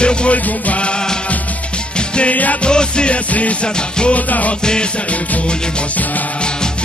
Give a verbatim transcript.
eu vou de um bar. Tem a doce essência da flor da hortência, eu vou lhe mostrar.